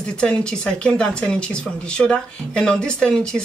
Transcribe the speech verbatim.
the ten inches, I came down ten inches from the shoulder, and on this ten inches